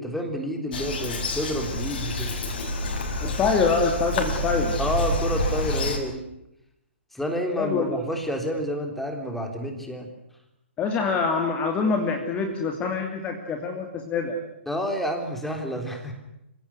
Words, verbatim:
انت فاهم، بالايد اللي هي بتضرب بالايد دي كده. الطايرة اه بتاعتك الطايرة. اه الكرة الطايرة هي دي. اصل انا ايه ما حلو ما والله. بحفظش اسامي زي ما انت عارف، ما بعتمدش يعني. يا باشا احنا عم- على طول ما بنعتمدش، بس انا لقيتك فاهم قلت اسندك. اه يا عم سهلة